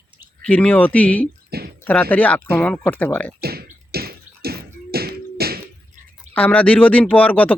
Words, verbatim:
কৃমি অতি তাড়াতাড়ি আক্রমণ করতে পারে। আমরা দীর্ঘদিন পর গত